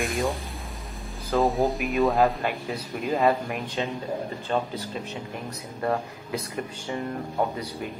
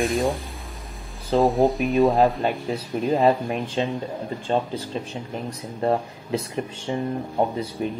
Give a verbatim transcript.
video. So hope you have liked this video. I have mentioned the job description links in the description of this video.